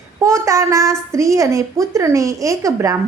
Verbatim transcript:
પોતાના સ્ત્રી અને પુત્રને એક બ્રાહ્મણ